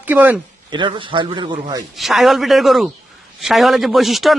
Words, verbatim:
কি বলেন? এটা একটা শাহিওয়াল ব্রিডের গরু ভাই। শাহিওয়াল ব্রিডের গরু, শাহিওয়ালের যে বৈশিষ্ট্য